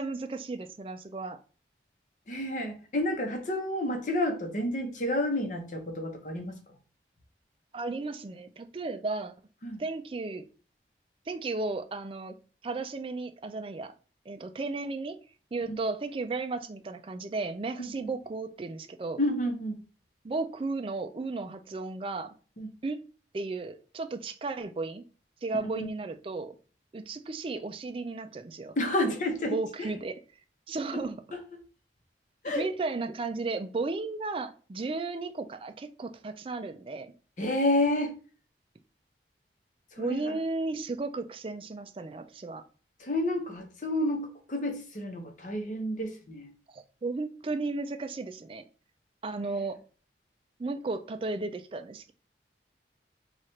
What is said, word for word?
難しいです、フランス語は。ねえ、え、なんか発音を間違うと全然違う意味になっちゃう言葉とかありますか？ありますね。例えば、うん。Thank you、Thank you を、あの、正しめに、あ、じゃないや、えっと、丁寧に言うと、Thank you very much みたいな感じで、うん Merci beaucoup って言うんですけど、うんうんうん僕のうの発音が、うんうっていう、ちょっと近い母音、違う母音になると、美しいお尻になっちゃうんですよ。あ、全然違僕う。で。そう。みたいな感じで、母音がじゅうにこから結構たくさんあるんで、ええそ母れは、音にすごく苦戦しましたね、私は。それなんか発音をなんか区別するのが大変ですね。本当に難しいですね。あの、もう一個例え出てきたんですけど、